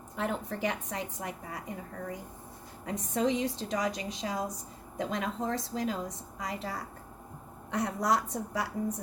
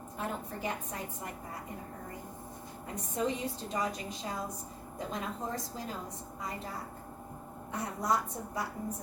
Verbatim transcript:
I don't forget sights like that in a hurry. I'm so used to dodging shells that when a horse winnows, I duck. I have lots of buttons